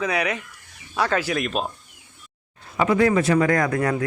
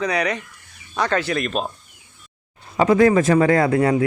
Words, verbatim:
നമുക്ക് നേരെ ആ കാഴ്ചയിലേക്ക് പോകാം. അപ്പോൾ ഇതേയും പച്ചമരെ അത് ഞാൻ